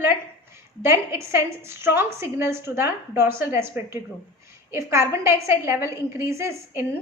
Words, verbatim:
blood, then it sends strong signals to the dorsal respiratory group. If carbon dioxide level increases in